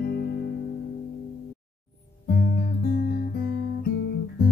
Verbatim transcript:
(no speech)